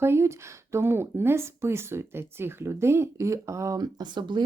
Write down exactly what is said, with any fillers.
тому не списуйте цих людей, і особливо